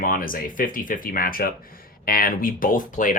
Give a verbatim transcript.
on is a fifty fifty matchup, and we both played